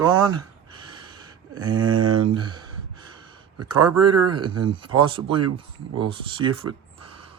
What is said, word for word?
on, and the carburetor, and then possibly we'll see if it